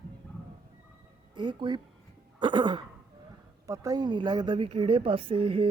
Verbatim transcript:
ਇਹ ਕੋਈ ਪਤਾ ਹੀ ਨਹੀਂ ਲੱਗਦਾ ਵੀ ਕਿਹੜੇ ਪਾਸੇ ਇਹ